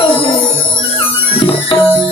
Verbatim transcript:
(no speech)